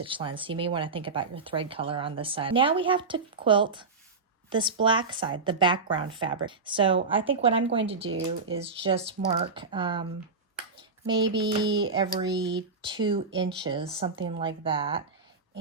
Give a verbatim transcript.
stitch length, so you may want to think about your thread color on this side. Now we have to quilt this black side, the background fabric. So I think what I'm going to do is just mark um, maybe every two inches, something like that.